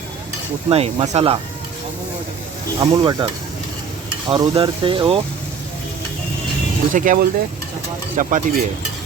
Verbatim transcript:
उतना ही मसाला अमूल बटर। और उधर से वो उसे क्या बोलते हैं, चपाती भी है।